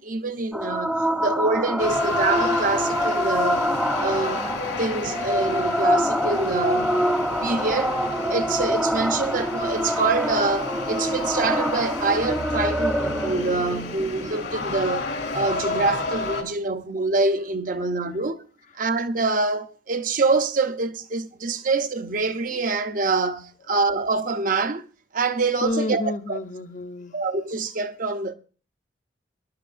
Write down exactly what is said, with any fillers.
Even in uh, the olden days, the Tamil classical uh, uh, things in the classical uh, period, it's it's mentioned that no, it's called uh, it's been started by Iyer tribal people uh, who lived in the uh, geographical region of Mullai in Tamil Nadu, and uh, it shows the it's, it displays the bravery and uh, uh, of a man, and they'll also get the cross, Mm-hmm. uh, which is kept on the